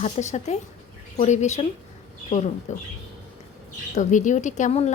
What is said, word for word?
ভাতের সাথে পরিবেশন করুন। তো তো ভিডিওটি কেমন